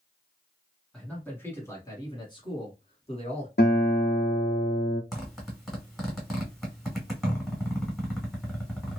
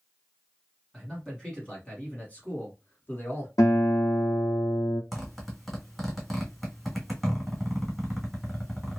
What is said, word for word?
I've not been treated like that even at school, though they all...